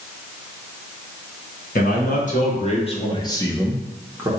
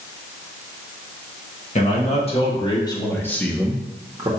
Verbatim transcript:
And I'm not tell grapes when I see them.